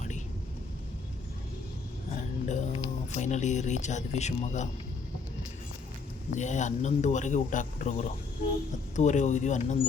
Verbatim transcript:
ಮಾಡಿ. And finally reach ಆದ್ವಿ ಶಿವಮೊಗ್ಗ. ಹನ್ನೊಂದುವರೆಗೆ ಊಟ ಹಾಕ್ಬಿಟ್ರು ಗುರು. ಹತ್ತುವರೆಗೆ ಹೋಗಿದ್ವಿ, ಹನ್ನೊಂದು